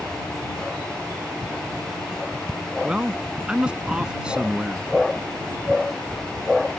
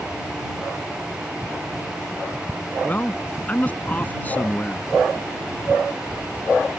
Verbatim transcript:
Well, I must off somewhere.